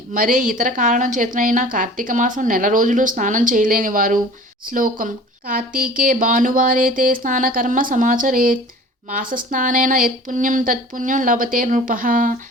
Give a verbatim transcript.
మరే ఇతర కారణం చేతనైనా కార్తీక మాసం నెల రోజులు స్నానం చేయలేని వారు శ్లోకం కార్తీకే భానువారేతే స్నానకర్మ సమాచరేత్ మాసస్నానేన యత్పుణ్యం తత్పుణ్యం లభతే నృపః